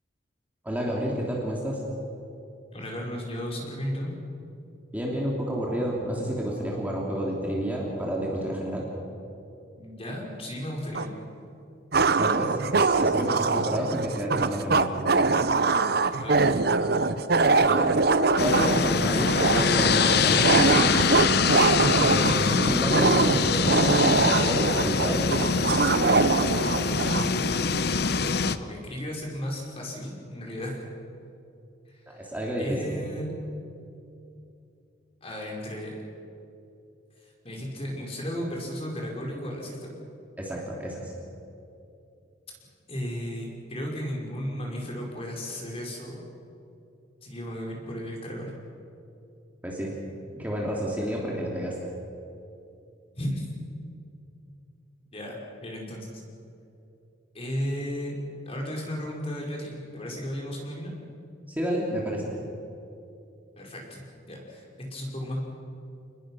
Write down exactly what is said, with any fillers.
Hola Gabriel, ¿qué tal? ¿Cómo estás? Hola Carlos, yo súper bien, ¿y tú? Bien, bien, un poco aburrido. No sé si te gustaría jugar un juego de trivia para de cultura general. ¿Ya? Sí, me gustaría. Perfecto. ¿Estás preparado? Te voy a generar una primera pregunta. Vale. ¿Cuál es el país más grande del mundo? Opciones son Japón, Estados Unidos o China. Ok, creí que iba a ser más fácil, en realidad. Ah, es algo difícil. Eh, a ver, entre... Me dijiste murciélago, perezoso, caracol y koala, ¿cierto? Exacto, esas. Eh, creo que ningún mamífero puede hacer eso, así que voy a ir por el caracol. Pues sí, qué buen raciocinio porque le pegaste. Ya, bien, entonces. Eh, ahora te voy a hacer una pregunta yo a ti. ¿Te parece que vayamos uno y uno? Sí, dale, me parece. Perfecto, ya. Esto es un poco más